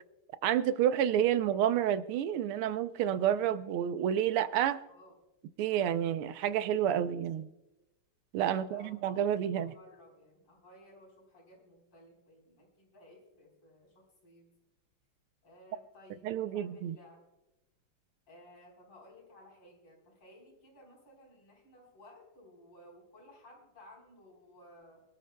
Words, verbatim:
عندك روح اللي هي المغامرة دي، ان انا ممكن اجرب و... وليه لأ. دي يعني حاجة حلوة قوي يعني. لا انا فعلا اه معجبة نفسي بيها. اجرب يعني اغير واشوف حاجات مختلفة، يعني اكيد ده هيفرق في شخصيتي. آه طيب حلو جدا. نكمل لعب. آه طب هقولك على حاجة، تخيلي كده مثلا ان احنا في وقت و... وكل حد عنده